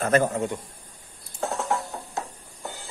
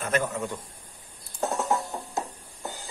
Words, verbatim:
Nah, tengok aku tuh.